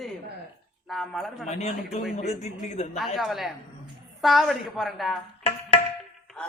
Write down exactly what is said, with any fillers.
நான் மலர் மணி சாவடிக்க போறேன்டா.